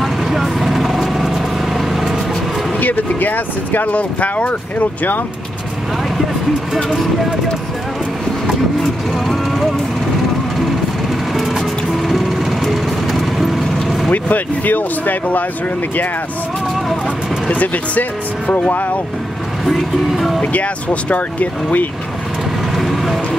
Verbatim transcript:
Give it the gas, it's got a little power, it'll jump. I guess you tell scare yourself. You we put fuel stabilizer in the gas because if it sits for a while, the gas will start getting weak.